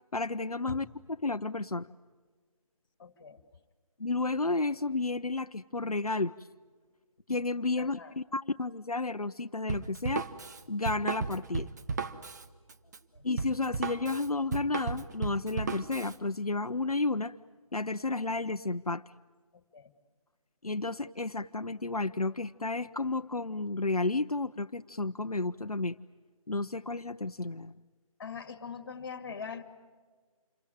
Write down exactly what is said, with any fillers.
para que tenga más me gusta que la otra persona. Ok. Luego de eso viene la que es por regalos. Quien envíe más Ajá. regalos, así sea de rositas, de lo que sea, gana la partida. Y si, o sea, si ya llevas dos ganadas, no hacen la tercera, pero si llevas una y una, la tercera es la del desempate. Ok. Y entonces exactamente igual, creo que esta es como con regalitos o creo que son con me gusta también. No sé cuál es la tercera, ¿verdad? Ajá, ¿y cómo tú envías regalos?